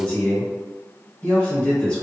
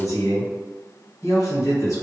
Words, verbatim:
He often did this